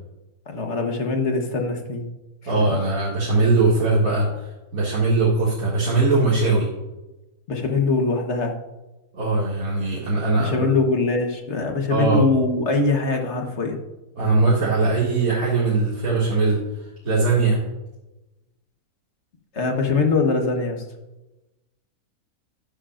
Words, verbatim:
لو على بشاميل نستنى سنين. اه انا بشاميل وفراخ بقى، بشاميل وكفته، بشاميل ومشاوي. بشاميل لوحدها. اه يعني انا انا بشاميل وجلاش، بشاميل اه وأي حاجة حرفيا. انا موافق على اي حاجه من اللي فيها بشاميل. لازانيا. آه، بشاميل ولا لازانيا يا اسطى؟